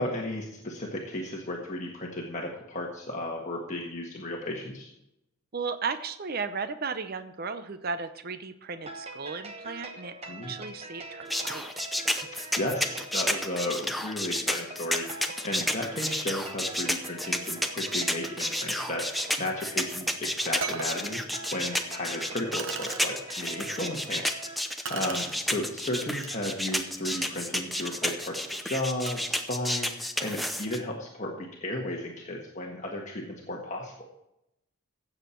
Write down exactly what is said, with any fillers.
About any specific cases where three D printed medical parts uh, were being used in real patients? Well, actually, I read about a young girl who got a three D printed skull implant and it Mhm. actually saved her life. Yes, that was a really exciting story. And that case shows how three D printing can quickly make implants that match a patient's exact anatomy when time is critical, of course, like needing a skull implant. Um, so surgeons have used three D printing to replace parts of the jaw, spine, and even help support weak airways in kids when other treatments weren't possible.